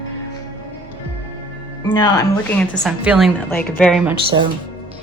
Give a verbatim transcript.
No, I'm looking at this. I'm feeling that like very much so.